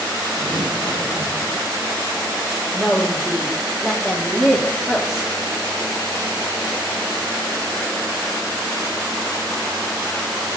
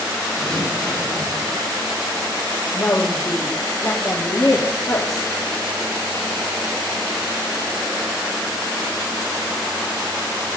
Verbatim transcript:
No, indeed. Let them live first.